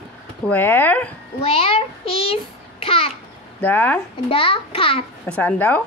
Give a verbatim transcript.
Where? Where is cat? The? The cat. Nasaan daw?